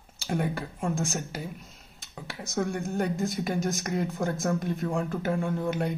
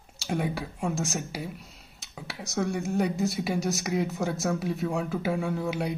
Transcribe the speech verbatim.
like on the set time. Okay, so like this you can just create. For example, if you want to turn on your light